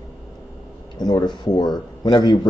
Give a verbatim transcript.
in order for whenever you